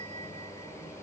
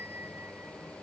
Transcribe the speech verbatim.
(no speech)